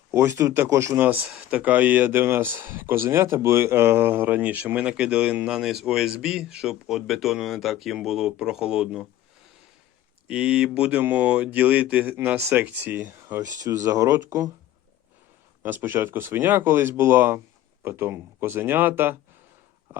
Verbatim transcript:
Ось тут також у нас така є, де у нас козенята були е, раніше. Ми накидали на низ О Ес Бі, щоб від бетону не так їм було прохолодно. І будемо ділити на секції ось цю загородку. У нас спочатку свиня колись була, потім козенята.